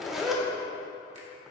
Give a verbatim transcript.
(no speech)